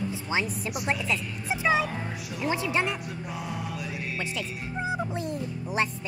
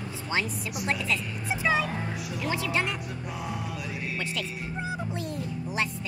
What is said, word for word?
Just one simple click that says subscribe. And once you've done that, which takes probably less than